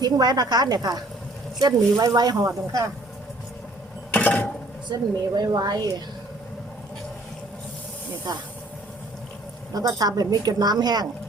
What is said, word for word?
ทิ้งไว้นะคะเนี่ยค่ะเส้นหมี่ไว้ไว้ห่อหนึ่งค่ะเส้นหมี่ไว้ไว้นี่ค่ะแล้วก็ทำแบบนี้จนน้ำแห้ง